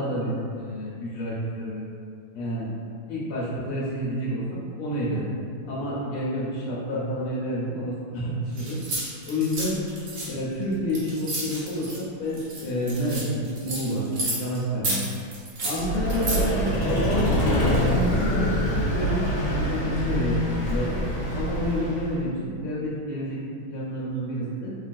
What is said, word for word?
da bir, eee, ücra gösteririm. Yani ilk başta klasiğe gidecek olsam onu ederim. Ama gelmiyor ki şartlar falan el vermiyor kafasını karıştırırım. O yüzden e, Türkiye için konuşacak olursak ben e, Mersin, Muğla, Çanakkale. Antalya'da ama onu bilmediğim için ilerideki gelecekteki planlarımdan birisi de